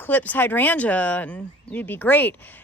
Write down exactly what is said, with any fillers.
clips hydrangea and it'd be great.